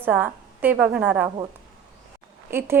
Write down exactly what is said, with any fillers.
ते बघणार आहोत। इथे